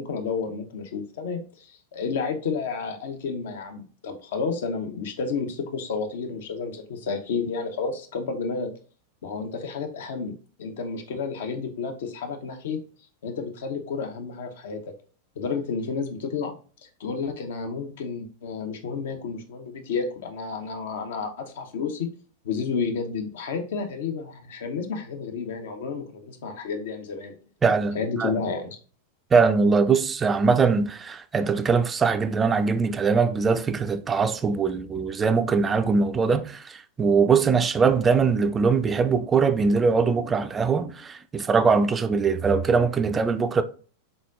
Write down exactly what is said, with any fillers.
ممكن أدوّر، ممكن أشوف، تمام. اللعيب طلع قال كلمة يا عم، طب خلاص أنا مش لازم أمسك له السواطير، مش لازم أمسك له السكاكين يعني خلاص كبّر دماغك، ما هو أنت في حاجات أهَم، أنت المشكلة الحاجات دي كلّها بتسحبك ناحية إن أنت بتخلّي الكورة أهم حاجة في حياتك، لدرجة إن في ناس بتطلع تقول لك أنا ممكن آآ مش مهم آكل، مش مهم بيتي ياكل، أنا أنا أنا أدفع فلوسي وزيزو يجدد، وحاجات كده غريبة، إحنا بنسمع حاجات غريبة يعني عمرنا ما كنا بنسمع عن الحاجات دي أيام زمان، فعلًا، الحاجات دي فعلًا. كلّها يعني. فعلًا والله. بُص عامةً أنت بتتكلم في الصح جدًا، أنا عاجبني كلامك بالذات فكرة التعصب وال وإزاي ممكن نعالجه الموضوع ده. وبُص أنا الشباب دايمًا اللي كلّهم بيحبوا الكورة بينزلوا يقعدوا بكرة على القهوة يتفرّجوا على المطوشة بالليل، فلو كده ممكن نتقابل بكرة